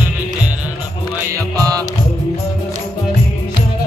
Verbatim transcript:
शरणप्पय्यप्पा